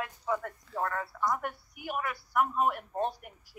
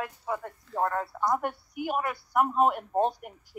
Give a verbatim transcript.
for the sea otters. Are the sea otters somehow involved in